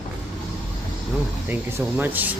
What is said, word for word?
No, thank you so much.